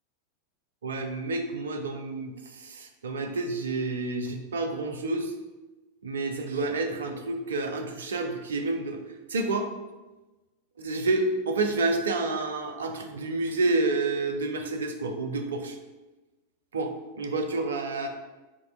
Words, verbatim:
Ouais, mec, moi, dans, m- dans ma tête, j'ai j'ai pas grand-chose, mais ça doit être un truc euh, intouchable qui est même de... Tu sais quoi? Je vais, en fait, je vais acheter un, un truc du musée euh, de Mercedes, quoi, ou de Porsche. Point. Une voiture euh,